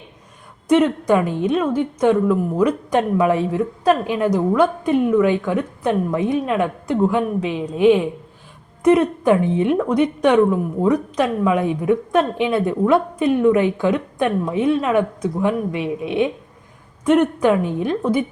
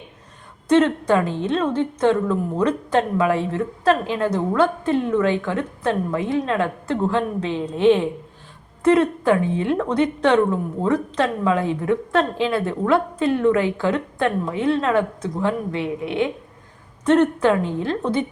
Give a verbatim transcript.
திருத்தணியில் உதித்தருளும் ஒருத்தன் மலை விருத்தன் எனது உளத்தில் உரை கருத்தன் மயில் நடத்து குகன்வேலே. திருத்தணியில் உதித்தருளும் ஒருத்தன் மலை விருத்தன் எனது உளத்தில் உரை கருத்தன் மயில் நடத்து குகன்வேலே. திருத்தணியில் உதித்